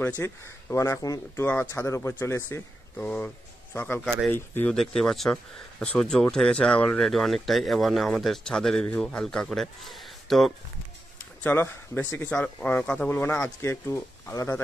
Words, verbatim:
করেছি এবং এখন একটু ছাদের উপর চলে এসেছি। তো সকালকার এই ভিউ দেখতে পাচ্ছ, সূর্য উঠে গেছে অলরেডি অনেকটাই এবং আমাদের ছাদের ভিউ হালকা করে। তো চলো বেশি কিছু আর কথা বলবো না, আজকে একটু আলাদা